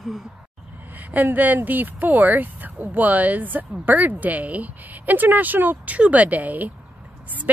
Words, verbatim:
And then the fourth was Bird Day, International Tuba Day,